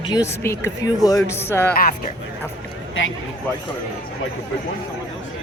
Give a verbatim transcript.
You speak a few words uh, after. After. Thank you. Like a, like a big one?